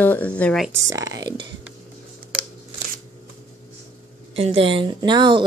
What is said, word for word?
the right side. And then now